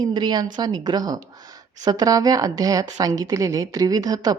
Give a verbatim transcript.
इंद्रियांचा निग्रह. सतराव्या अध्यायात सांगितलेले त्रिविध तप